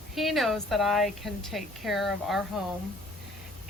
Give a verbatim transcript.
He knows that I can take care of our home